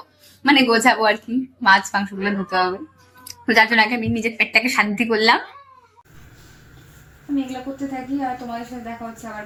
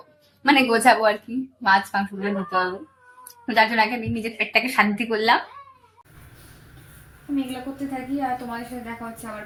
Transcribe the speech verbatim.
মানে গোছাবো আর কি, মাছ মাংসগুলো ধুতে হবে, তো যার জন্য আগে আমি নিজের পেটটাকে শান্তি করলাম। আমি এগুলো করতে থাকি আর তোমাদের সাথে দেখা হচ্ছে আবার।